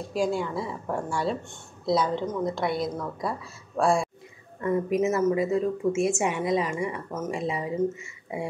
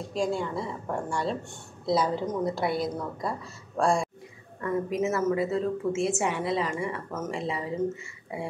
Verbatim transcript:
തന്നെയാണ്. അപ്പോൾ എന്നാലും എല്ലാവരും ഒന്ന് ട്രൈ ചെയ്ത് നോക്കുക. പിന്നെ നമ്മുടേതൊരു പുതിയ ചാനലാണ്. അപ്പം എല്ലാവരും